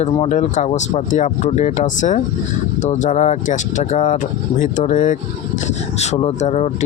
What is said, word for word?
Model কাগজপাতি up to date আছে। তো যারা ক্যাশ টাকার ভিতরে ষোলো তেরোটি